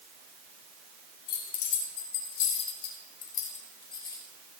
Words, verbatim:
(no speech)